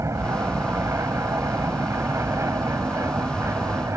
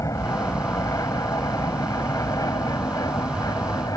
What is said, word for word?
(no speech)